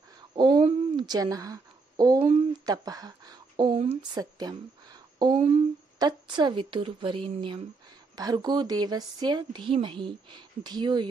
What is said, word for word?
ओम जनः, ओम तपः, ओम सत्यम, ओम तत्सवितुर्वरेण्यं भर्गो देवस्य धीमहि धियो